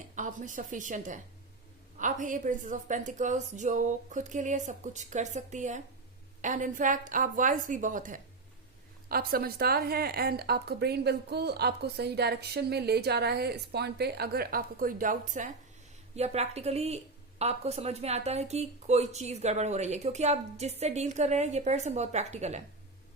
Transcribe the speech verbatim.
आप में सफिशिएंट है। आप है ये प्रिंसेस ऑफ पेंटिकल्स जो खुद के लिए सब कुछ कर सकती है, एंड इनफैक्ट आप वाइज भी बहुत है, आप समझदार हैं, एंड आपका ब्रेन बिल्कुल आपको सही डायरेक्शन में ले जा रहा है इस पॉइंट पे। अगर आपको कोई डाउट्स हैं या प्रैक्टिकली आपको समझ में आता है कि कोई चीज गड़बड़ हो रही है, क्योंकि आप जिससे डील कर रहे हैं ये पर्सन बहुत प्रैक्टिकल है,